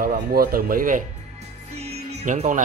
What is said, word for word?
Các bạn mua từ Mỹ về. Những con này